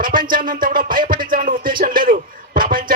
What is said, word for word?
ప్రపంచాన్నంతా కూడా భయపడించాలనే ఉద్దేశం లేదు. ప్రపంచ